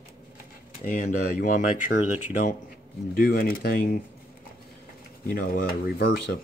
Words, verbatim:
and uh, you want to make sure that you don't do anything, you know, uh, reverse a